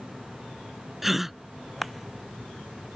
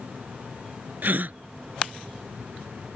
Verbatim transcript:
(no speech)